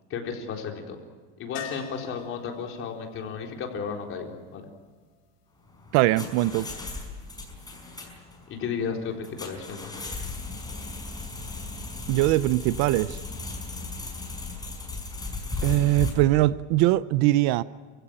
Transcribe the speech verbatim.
Creo que ese va a ser mi top. Igual se me han pasado alguna otra cosa o mención honorífica, pero ahora no caigo, ¿vale? Está bien, buen top. ¿Y qué dirías tú de principales? Yo de principales. Eh, primero, yo diría